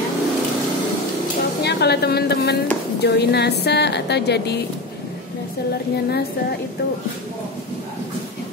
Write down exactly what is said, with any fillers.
Pokoknya kalau temen-temen join NASA atau jadi resellernya NASA itu